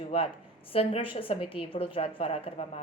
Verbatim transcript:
રજૂઆત સંઘર્ષ સમિતિ વડોદરા દ્વારા કરવામાં